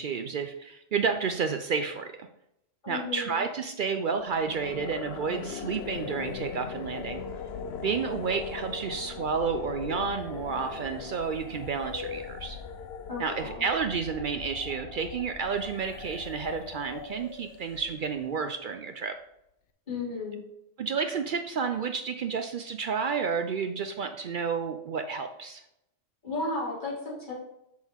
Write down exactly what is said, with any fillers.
tubes if your doctor says it's safe for you. Now, try Mhm. to stay well hydrated and avoid sleeping during takeoff and landing. Being awake helps you swallow or yawn more often so you can balance your ears. Now, if Okay. allergies are the main issue, taking your allergy medication ahead of time can keep things from getting worse during your trip. Mhm. Would you like some tips on which decongestants to try, or do you just want to know what helps? Yeah, I'd like some tips